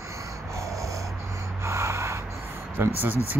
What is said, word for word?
dann ist das ein ziemlich